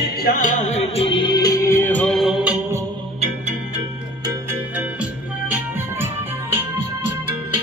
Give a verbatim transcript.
चाहती हो।